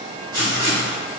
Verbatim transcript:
(no speech)